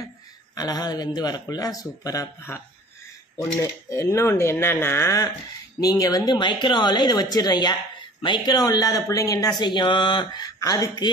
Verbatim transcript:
அழகாக அது வெந்து வரக்குள்ள சூப்பராக இருப்பா. ஒன்று இன்னொன்று என்னன்னா, நீங்கள் வந்து மைக்ரோவில் இதை வச்சிடுறீங்க. மைக்ரோ இல்லாத பிள்ளைங்க என்ன செய்யும், அதுக்கு